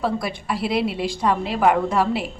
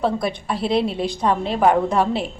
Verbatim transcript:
Pankaj Ahire, Nilesh Dhamane, Balu Dhamane,